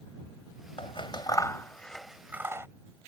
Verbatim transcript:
(no speech)